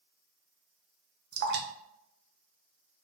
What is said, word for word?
(no speech)